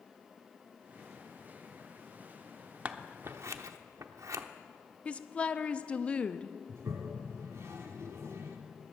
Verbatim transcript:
His flatteries delude.